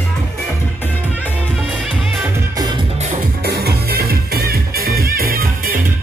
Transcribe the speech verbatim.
(no speech)